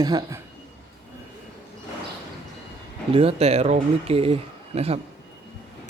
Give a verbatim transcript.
นะฮะเหลือแต่โรงลิเกนะครับ